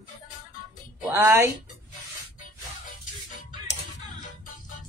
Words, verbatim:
Why?